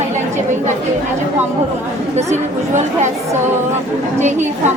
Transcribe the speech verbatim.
महिलांचे बँक खाते योजनेचे फॉर्म भरून तसेच उज्ज्वल गॅस जेही फॉर्म